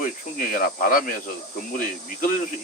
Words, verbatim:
충격이나 바람에서 건물이 미끄러질 수